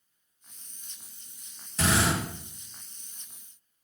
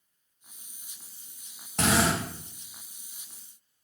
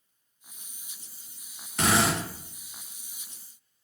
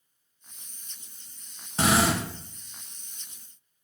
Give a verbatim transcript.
(no speech)